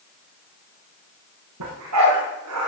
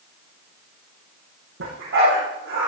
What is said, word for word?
(no speech)